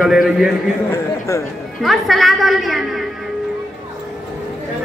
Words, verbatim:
ले रही है और सलाद और लिया।